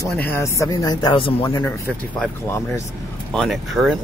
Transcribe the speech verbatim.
This one has seventy-nine thousand one hundred fifty-five kilometers on it currently.